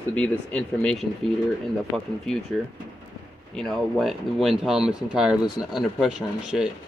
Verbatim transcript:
to be this information feeder in the fucking future. You know, when when Thomas and Kai are listening to Under Pressure and shit.